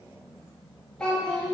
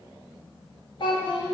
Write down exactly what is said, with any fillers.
Pepe.